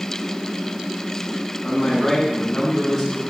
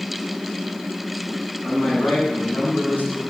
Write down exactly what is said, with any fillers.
On my right, the numbers